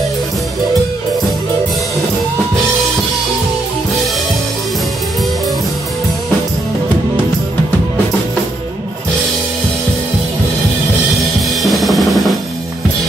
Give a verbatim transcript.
(no speech)